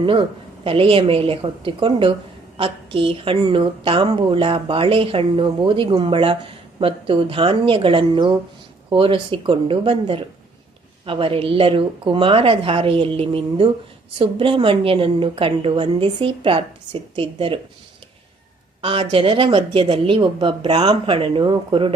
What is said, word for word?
ತಲೆಯ ಮೇಲೆ ಹೊತ್ತಿಕೊಂಡು ಅಕ್ಕಿ, ಹಣ್ಣು, ತಾಂಬೂಲ, ಬಾಳೆಹಣ್ಣು, ಬೂದಿಗುಂಬಳ ಮತ್ತು ಧಾನ್ಯಗಳನ್ನು ಹೊರಿಸಿಕೊಂಡು ಬಂದರು. ಅವರೆಲ್ಲರೂ ಕುಮಾರಧಾರೆಯಲ್ಲಿ ಮಿಂದು ಸುಬ್ರಹ್ಮಣ್ಯನನ್ನು ಕಂಡು ವಂದಿಸಿ ಪ್ರಾರ್ಥಿಸುತ್ತಿದ್ದರು. ಆ ಜನರ ಮಧ್ಯದಲ್ಲಿ ಒಬ್ಬ ಬ್ರಾಹ್ಮಣನು ಕುರುಡ